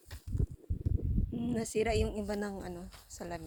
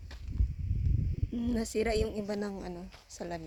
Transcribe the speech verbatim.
nasira yung iba ng ano, salamin.